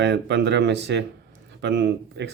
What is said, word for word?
पंद्रह में से पन एक